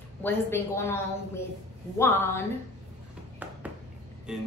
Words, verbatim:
what has been going on with Juan.